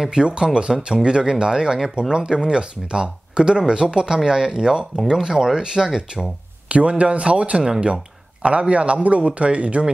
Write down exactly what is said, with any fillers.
비옥한 것은 정기적인 나일강의 범람 때문이었습니다. 그들은 메소포타미아에 이어 농경생활을 시작했죠. 기원전 사오천 년경 아라비아 남부로부터의 이주민